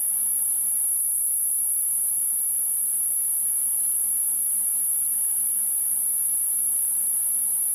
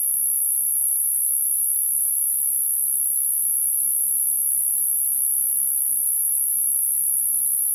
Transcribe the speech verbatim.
(no speech)